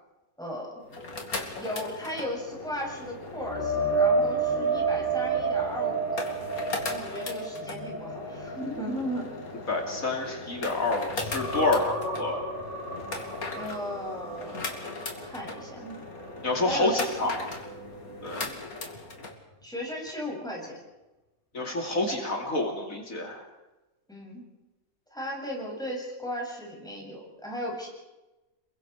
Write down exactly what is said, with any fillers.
呃，有它有 Squash 的 course， 然后是一百三十一点二五，我觉得这个时间并不好。一百三十一点二五是多少堂课？呃，看一下。你要说好几堂。对。学生七十五块钱。你要说好几堂课，我能理解。嗯，它这个对 Squash 里面有，还有 P。